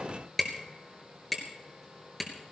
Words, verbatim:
(no speech)